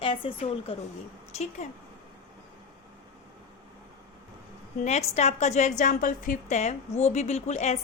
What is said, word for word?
ऐसे सोल्व करोगी, ठीक है। नेक्स्ट आपका जो एग्जाम्पल फिफ्थ है वो भी बिल्कुल ऐसे